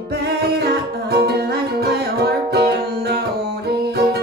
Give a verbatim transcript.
Baby, I feel like the way I work it.